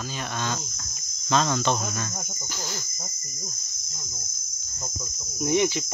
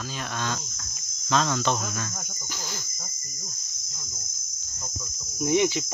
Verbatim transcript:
นี่à má nó to hơn nè. Ní chỉ